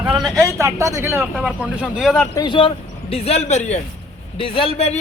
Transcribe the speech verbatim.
কারণ এই তারটা দেখলে একটা কন্ডিশন দুই হাজার তেইশের ডিজেল ভেরিয়েন্ট ডিজেল ভেরিয়েন্ট